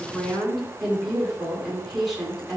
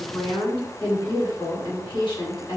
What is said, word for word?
Ion and beautiful and patient